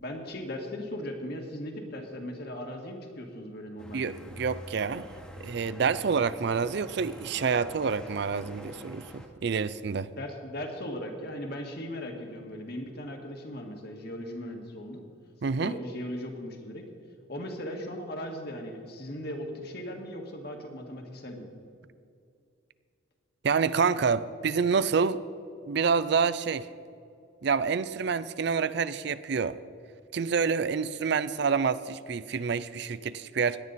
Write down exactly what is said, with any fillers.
Ben şey dersleri soracaktım ya. Siz ne tip dersler? Mesela araziye mi çıkıyorsunuz böyle normalde? Yok, yok ya. Ee, ders olarak mı arazi yoksa iş hayatı olarak mı arazi mi diye soruyorsun ilerisinde. Ders ders olarak ya. Hani ben şeyi merak ediyorum böyle. Benim bir tane arkadaşım var mesela jeoloji mühendisi oldu. Hı hı. O jeoloji okumuştu direkt. O mesela şu an arazide, hani sizin de o tip şeyler mi yoksa daha çok matematiksel mi? Yani kanka bizim nasıl biraz daha şey, ya endüstri mühendisi genel olarak her işi yapıyor. Kimse öyle endüstri mühendisi aramaz, hiçbir firma, hiçbir şirket, hiçbir yer